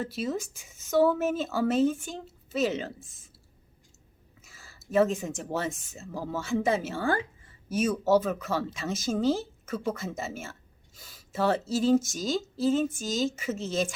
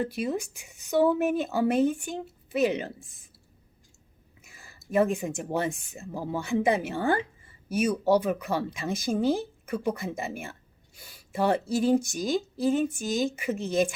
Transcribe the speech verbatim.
produced so many amazing films. 여기서 이제 once 뭐 뭐 한다면 you overcome 당신이 극복한다면 더 일 인치 일 인치 크기의